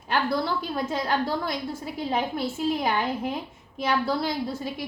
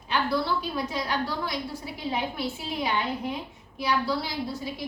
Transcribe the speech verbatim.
आप दोनों की वजह आप दोनों एक दूसरे की लाइफ में इसीलिए आए हैं कि आप दोनों एक दूसरे के